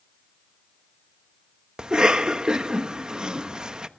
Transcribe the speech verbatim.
(no speech)